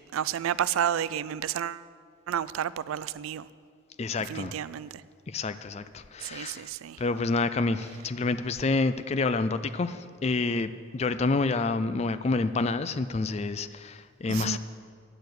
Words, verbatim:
o sea, me ha pasado de que me empezaron a gustar por verlas en vivo. Exacto. Definitivamente. Exacto, exacto. Sí, sí, sí. Pero pues nada, Cami, simplemente pues te, te quería hablar un ratico. Eh, yo ahorita me voy a, me voy a comer empanadas, entonces eh, más